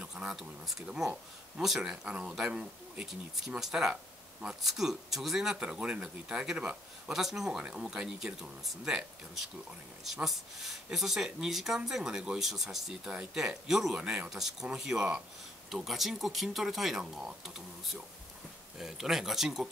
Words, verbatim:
のかなと思いますけども、もしろねあの大門駅に着きましたら、まあ、着く直前になったらご連絡いただければ私の方がねお迎えに行けると思いますのでよろしくお願いします。えそしてにじかんぜん後ねご一緒させていただいて、夜はね私この日はとガチンコ筋トレ対談があったと思うんですよ。えーとね、ガチンコ